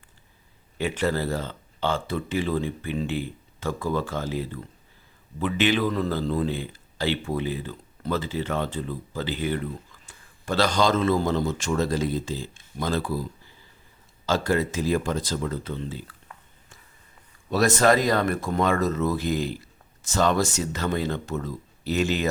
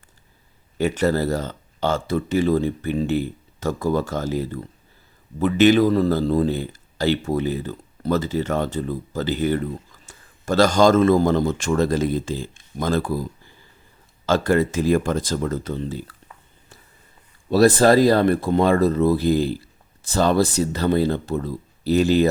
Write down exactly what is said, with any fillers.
ఎట్లనగా ఆ తొట్టిలోని పిండి తక్కువ కాలేదు, బుడ్డిలోనున్న నూనె అయిపోలేదు. మొదటి రాజులు పదిహేడు పదహారులో మనము చూడగలిగితే మనకు అక్కడ తెలియపరచబడుతుంది. ఒకసారి ఆమె కుమారుడు రోగి చావ సిద్ధమైనప్పుడు ఏలియా